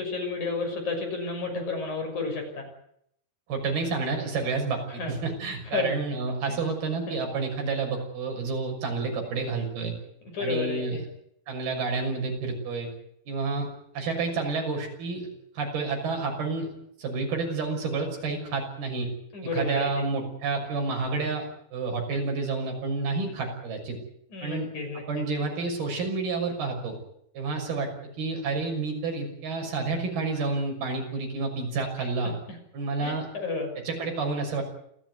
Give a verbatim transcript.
Social मीडियावर स्वतःची तुलना मोठ्या प्रमाणावर करू शकता. खोटं नाही सांगणार सगळ्याच बाबतीत. खरंय. कारण अ, असं होतं ना, की आपण एखाद्याला बघतो जो चांगले कपडे घालतोय बरोबर आहे आणि की. चांगल्या गाड्यांमध्ये फिरतोय किंवा अशा काही चांगल्या गोष्टी खातोय. आता आपण सगळीकडेच जाऊन सगळंच काही खात नाही. बरोबर आहे एखाद्या की. मोठ्या किंवा महागड्या अ, हॉटेलमध्ये जाऊन आपण नाही खात कदाचित. पण नक्कीच, आपण नक्कीच. जेव्हा ते सोशल मीडियावर पाहतो, तेव्हा असं वाटतं, की "अरे, मी तर इतक्या साध्या ठिकाणी जाऊन पाणीपुरी किंवा पिझ्झा खाल्ला." पण मला हो. त्याच्याकडे पाहून असं वाटतं